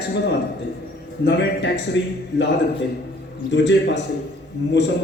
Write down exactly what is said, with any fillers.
ਵਧਾ ਦਿੱਤੇ, ਨਵੇਂ ਟੈਕਸ ਵੀ ਲਾ ਦਿੱਤੇ। ਦੂਜੇ ਪਾਸੇ ਮੌਸਮ